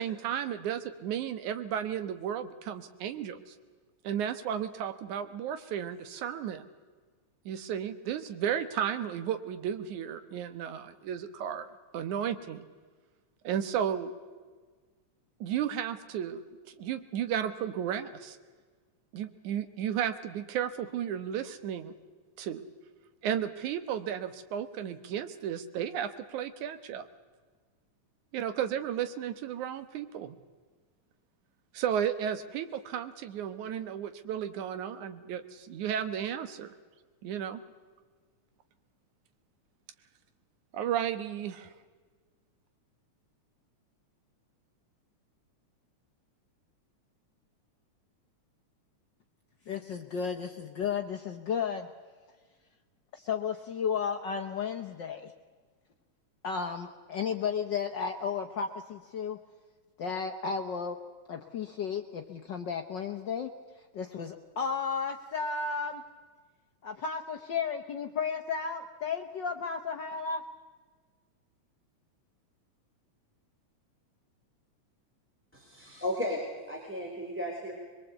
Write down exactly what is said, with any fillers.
same time, it doesn't mean everybody in the world becomes angels. And that's why we talk about warfare and discernment. You see, this is very timely what we do here in uh, Issachar anointing. And so you have to, you, you got to progress. You, you, you have to be careful who you're listening to. And the people that have spoken against this, they have to play catch up. You know, because they were listening to the wrong people. So as people come to you and want to know what's really going on, it's, you have the answer, you know. All righty. This is good, this is good, this is good. So we'll see you all on Wednesday. Um, anybody that I owe a prophecy to, that I will appreciate if you come back Wednesday. This was awesome. Apostle Sherry, can you pray us out? Thank you, Apostle Hyla. Okay, I can. Can you guys hear me?